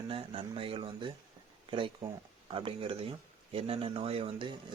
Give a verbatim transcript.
என்னென்ன நன்மைகள் வந்து கிடைக்கும் அப்படிங்கிறதையும், என்னென்ன நோயை வந்து